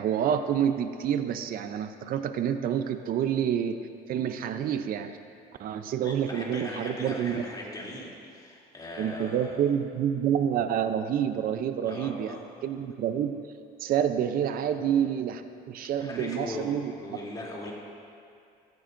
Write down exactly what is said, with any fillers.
هو اه كوميدي كتير، بس يعني انا افتكرتك ان انت ممكن تقول لي فيلم الحريف يعني. انا نسيت اقول لك ان فيلم الحريف برضه من جميل. انت ده آه فيلم ده رهيب رهيب رهيب يعني، كلمة رهيب. سرد غير عادي لحياة الشاب ريف و- المصري. وال-